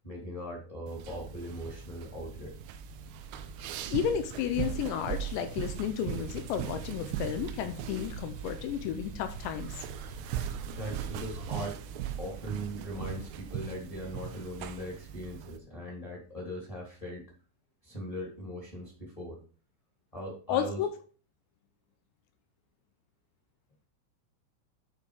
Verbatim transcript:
making art a powerful emotional outlet. Even experiencing art, like listening to music or watching a film, can feel comforting during tough times. Right, because art often reminds people that they are not alone in their experiences and that others have felt similar emotions before. I, I, al- Also,